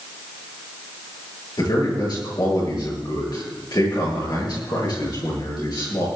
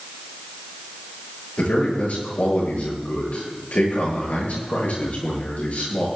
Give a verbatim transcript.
The very best qualities of goods take on the highest prices when there is a small